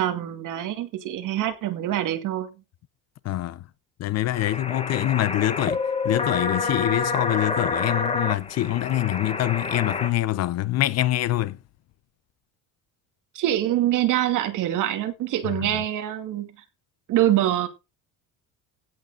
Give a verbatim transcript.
Ờm, đấy, thì chị hay hát được mấy cái bài đấy thôi. Ờ, đấy mấy bài đấy cũng ok, nhưng mà lứa tuổi lứa tuổi của chị với so với lứa tuổi của em, nhưng mà chị cũng đã nghe nhạc Mỹ Tâm ấy, em là không nghe bao giờ, mẹ em nghe thôi. Chị nghe đa dạng thể loại lắm, chị còn À, nghe ờ, đôi bờ.